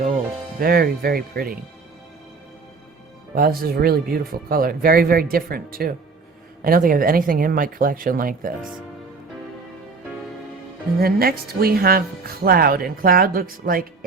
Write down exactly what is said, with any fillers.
gold. Very, very pretty. Wow, this is a really beautiful color. Very, very different, too. I don't think I have anything in my collection like this. And then next we have Cloud, and Cloud looks like